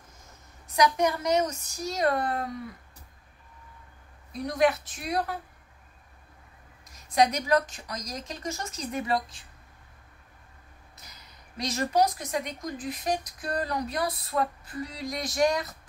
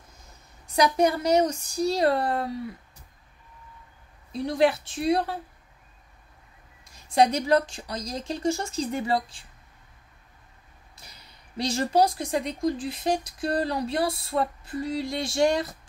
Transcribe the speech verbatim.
Ça permet aussi euh, une ouverture. Ça débloque. Il y a quelque chose qui se débloque. Mais je pense que ça découle du fait que l'ambiance soit plus légère